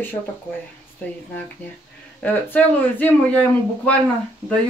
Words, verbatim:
Еще такое стоит на окне. Целую зиму я ему буквально даю